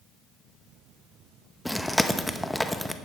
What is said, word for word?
(no speech)